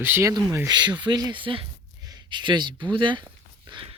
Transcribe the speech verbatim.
Я думаю, що вилізе, щось буде.